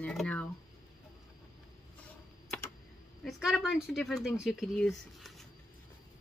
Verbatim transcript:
there now. It's got a bunch of different things you could use